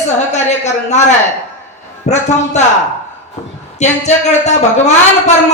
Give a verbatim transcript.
सहकार्य करणार आहेत. प्रथमतः त्यांच्याकरता भगवान परमात्मा